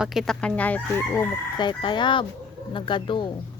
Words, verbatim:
Pakita kanya iti umok tay tayab nagado.